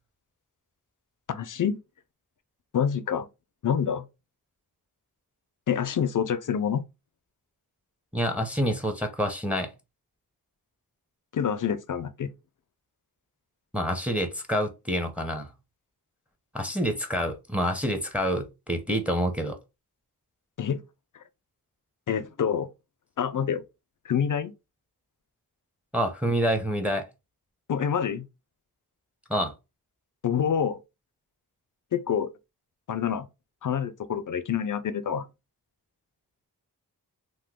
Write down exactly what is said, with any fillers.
足マジか。なんだ。え、足に装着するもの？いや、足に装着はしない。けど足で使うんだっけ？まあ足で使うっていうのかな。足で使う。まあ足で使うって言っていいと思うけど。ええっと、あ、待てよ。踏み台？あ、踏み台踏み台。お、え、マジ？あ、おおー、結構、あれだな。離れたところからいきなり当てれたわ。